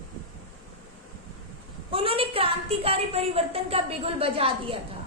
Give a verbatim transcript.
उन्होंने क्रांतिकारी परिवर्तन का बिगुल बजा दिया था।